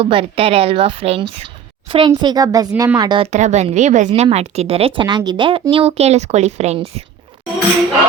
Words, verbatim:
ಬರ್ತಾರೆ ಅಲ್ವಾ friends. Friends ಈಗ ಭಜನೆ ಮಾಡೋ ಹತ್ರ ಬಂದ್ವಿ. ಭಜನೆ ಮಾಡ್ತಿದ್ದಾರೆ, ಚೆನ್ನಾಗಿದೆ, ನೀವು ಕೇಳಿಸ್ಕೊಳ್ಳಿ ಫ್ರೆಂಡ್ಸ್.